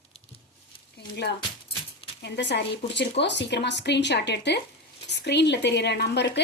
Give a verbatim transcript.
ஓகேங்களா? எந்த சாரீ பிடிச்சிருக்கோ சீக்கிரமாக ஸ்க்ரீன்ஷாட் எடுத்து ஸ்க்ரீனில் தெரிகிற நம்பருக்கு